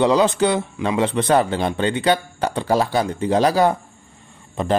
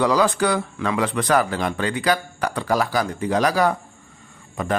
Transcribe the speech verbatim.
lolos ke enam belas besar dengan predikat tak terkalahkan di tiga laga.